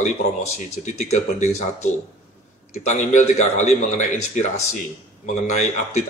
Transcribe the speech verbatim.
kali promosi, jadi tiga banding satu. Kita email tiga kali mengenai inspirasi, mengenai update